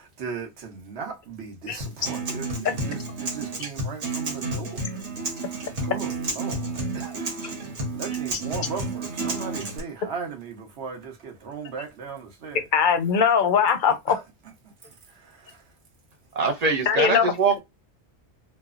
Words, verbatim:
to to not be disappointed. It just, it just came right from the door. Oh, Lord. Let me warm up first. Somebody say hi to me before I just get thrown back down the stairs. I know, wow. I feel you, Stan. I, I just walked